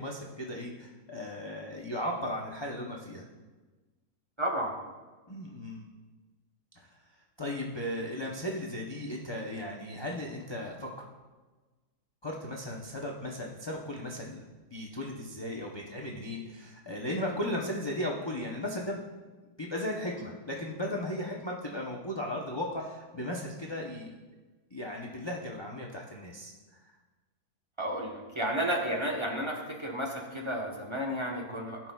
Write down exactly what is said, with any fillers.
ممثل كده إيه، آآ يعبّر عن الحالة اللي هُم فيها. طبعًا. إمم، إمم. طيب الأمثال اللي زي دي أنت يعني هل أنت فكّرت مثلًا سبب مثلًا سبب كل مثل بيتولد إزاي أو بيتعمل ليه؟ آآ لإن كل الأمثال اللي زي دي أو كل يعني المثل ده بيبقى زي الحكمة، لكن بدل ما هي حكمة بتبقى موجودة على أرض الواقع بمثل كده ي يعني باللهجة العامية بتاعة الناس. هاقول لك، يعني أنا يعني أنا يعني أنا أفتكر مثل كده زمان يعني كنا